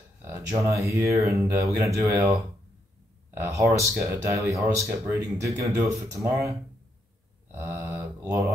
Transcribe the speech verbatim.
uh, Jono here, and uh, we're going to do our uh, horoscope, daily horoscope reading. We're going to do it for tomorrow. Uh, a lot of